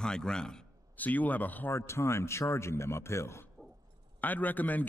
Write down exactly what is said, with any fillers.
high ground, so you will have a hard time charging them uphill. I'd recommend